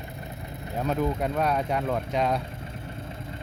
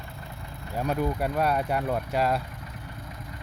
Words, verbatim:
เดี๋ยวมาดูกันว่าอาจารย์หลอดจะ